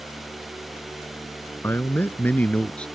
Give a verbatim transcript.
I omit many notes